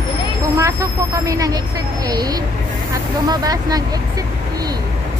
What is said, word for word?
Pumasok po kami ng exit A at lumabas ng exit E.